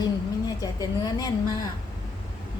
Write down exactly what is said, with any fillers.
กินไม่แน่ใจแต่เนื้อแน่นมาก